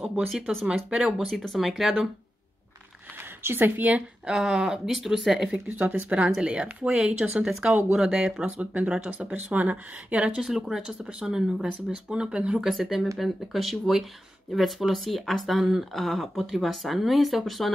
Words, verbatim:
obosită să mai spere, obosită să mai creadă și să fie uh, distruse efectiv toate speranțele. Iar voi aici sunteți ca o gură de aer proaspăt pentru această persoană. Iar acest lucru această persoană nu vrea să vă spună pentru că se teme că și voi veți folosi asta în uh, potriva sa. Nu este o persoană